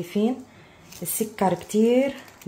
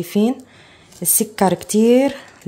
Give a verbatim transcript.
شايفين السكر كتير